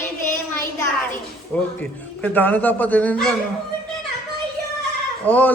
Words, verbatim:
Okay ਫਿਰ ਦਾਣੇ ਤਾਂ ਆਪਾਂ ਦੇ ਦਿੰਦੇ ਤੁਹਾਨੂੰ। ਉਹ